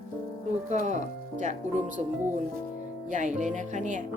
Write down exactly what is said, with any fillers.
ลูกก็จะอุดมสมบูรณ์ใหญ่เลยนะคะเนี่ย